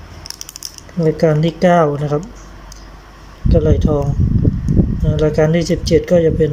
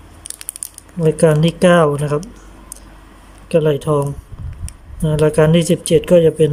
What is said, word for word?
รายการที่เก้านะครับกระไหล่ทองรายการที่สิบเจ็ดก็จะเป็น